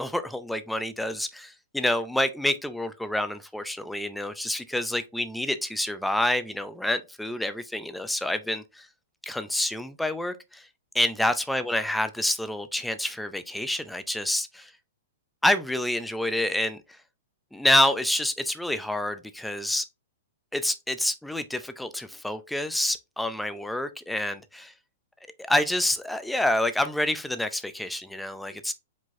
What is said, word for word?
or like money does, you know, might make the world go round, unfortunately, you know, it's just because like we need it to survive, you know, rent, food, everything, you know. So I've been consumed by work. And that's why when I had this little chance for vacation, I just I really enjoyed it. And now it's just it's really hard because it's it's really difficult to focus on my work. And I just uh, yeah, like I'm ready for the next vacation, you know, like it's